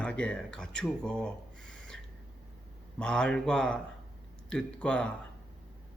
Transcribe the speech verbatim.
하게 갖추고 말과 뜻과